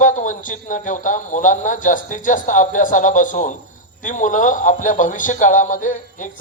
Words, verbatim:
पत वंचित न ठेवता मुलांना जास्तीत जास्त अभ्यासाला बसवून ती मुलं आपल्या भविष्य काळामध्ये एक